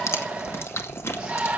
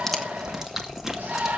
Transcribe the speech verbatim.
(no speech)